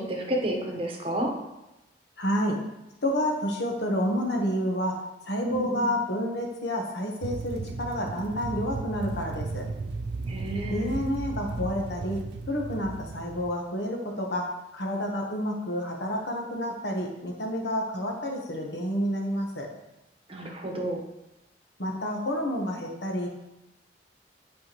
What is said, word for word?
って老けていくんですか？はい。人が年を取る主な理由は、細胞が分裂や再生する力がだんだん弱くなるからです。へえ。ディーエヌエー が壊れたり、古くなった細胞が増えることが、体がうまく働かなくなったり、見た目が変わったりする原因になります。なるほど。また、ホルモンが減ったり、